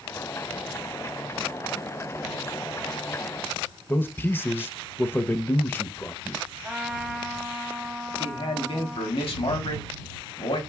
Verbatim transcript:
Those pieces were for the news you brought me. If it hadn't been for Miss Margaret, boy,